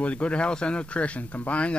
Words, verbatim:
with Good Health and Nutrition. Combine